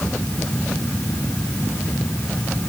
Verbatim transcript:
(no speech)